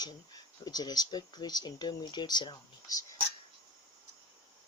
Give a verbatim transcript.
with respect to its intermediate surroundings.